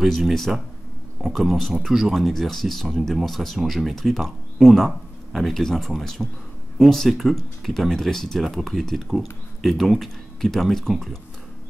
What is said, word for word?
résumer ça en commençant toujours un exercice sans une démonstration en géométrie par « on a » avec les informations, « on sait que » qui permet de réciter la propriété de Co et donc qui permet de conclure.